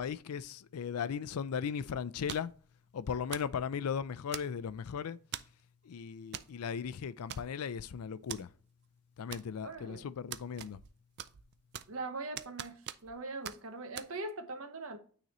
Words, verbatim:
país, que es eh, Darín, son Darín y Francella, o por lo menos para mí los dos mejores de los mejores, y, y la dirige Campanella y es una locura. También te la, te la súper recomiendo. La voy a poner, la voy a buscar. Estoy hasta tomando una